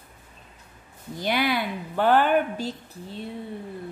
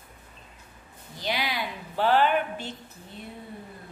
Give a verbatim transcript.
Yan, barbecue.